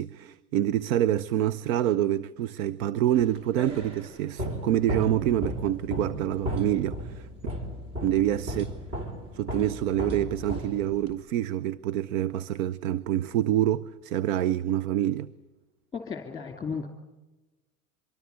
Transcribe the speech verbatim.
indirizzare verso una strada dove tu sei padrone del tuo tempo e di te stesso. Come dicevamo prima per quanto riguarda la tua famiglia, non devi essere sottomesso dalle ore pesanti di lavoro d'ufficio per poter passare del tempo in futuro se avrai una famiglia. Ok, dai, comunque